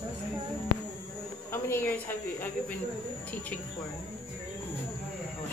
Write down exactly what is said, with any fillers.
How many years have you have you been teaching for?